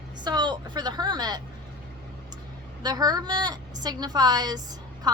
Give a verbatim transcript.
So for the hermit, the hermit signifies